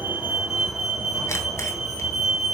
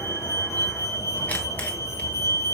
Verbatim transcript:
(no speech)